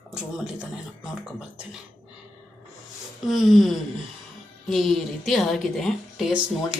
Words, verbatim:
ರೂಮಲ್ಲಿದ್ದ ನಾನು ನೋಡ್ಕೊಂಬರ್ತೀನಿ. ಈ ರೀತಿ ಆಗಿದೆ. ಟೇಸ್ಟ್ ನೋಡಿ